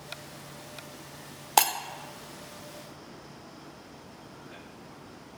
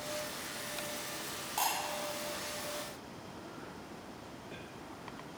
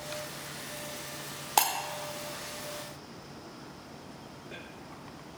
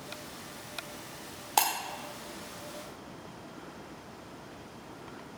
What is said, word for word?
(no speech)